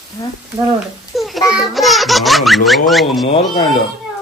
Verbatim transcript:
लो मोर कह लो